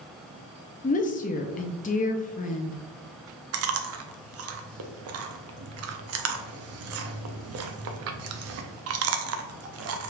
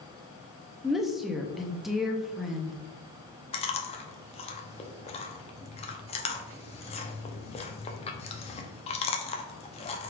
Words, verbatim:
Monsieur and dear friend,